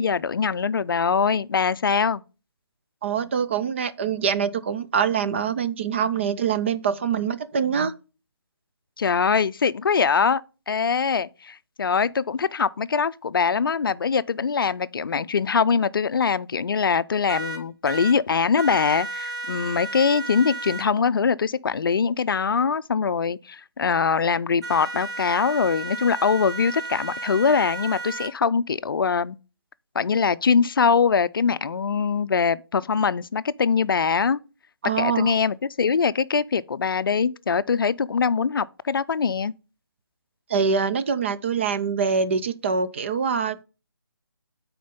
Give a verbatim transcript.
Giờ đổi ngành luôn rồi bà ơi, bà sao? Ủa, tôi cũng đang ừm, dạo này tôi cũng ở làm ở bên truyền thông nè, tôi làm bên performance marketing á. Trời, xịn quá vậy. Ê, trời ơi, tôi cũng thích học mấy cái đó của bà lắm á, mà bữa giờ tôi vẫn làm về kiểu mạng truyền thông nhưng mà tôi vẫn làm kiểu như là tôi làm quản lý dự án á bà. Ừm, Mấy cái chiến dịch truyền thông các thứ là tôi sẽ quản lý những cái đó, xong rồi ờ, làm report báo cáo rồi nói chung là overview tất cả mọi thứ á bà, nhưng mà tôi sẽ không kiểu ờ, gọi như là chuyên sâu về cái mạng về performance marketing như bà á. Bà Ờ, kể tôi nghe một chút xíu về cái cái việc của bà đi. Trời ơi, tôi thấy tôi cũng đang muốn học cái đó quá nè. thì, ờ, nói chung là tôi làm về digital, kiểu, ờ,